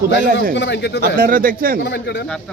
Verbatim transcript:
আপনারা দেখছেন?